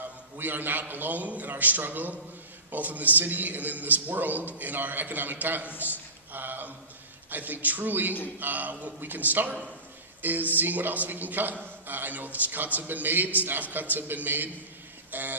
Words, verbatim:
Um, we are not alone in our struggle, both in the city and in this world, in our economic times. Um, I think truly uh, what we can start is seeing what else we can cut. Uh, I know cuts have been made, staff cuts have been made, and